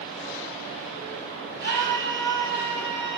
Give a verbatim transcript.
(no speech)